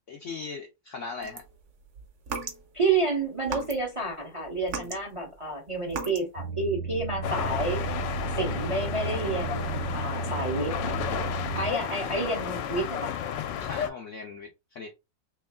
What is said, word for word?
ไอพี่คณะอะไรฮะพี่เรียนมนุษยศาสตร์ค่ะเรียนทางด้านแบบเอ่อ humanities ค่ะพี่พี่มาสายศิลป์ไม่ไม่ได้เรียนอ่าสายวิทย์ไอ้อะไอ้ไอ้เรียนวิทย์อะไรใช่ผมเรียนวิทย์คณิต